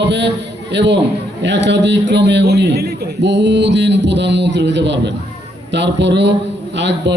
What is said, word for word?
হবে এবং একাধিক ক্রমে উনি বহুদিন প্রধানমন্ত্রী হতে পারবেন। তারপরও আকবর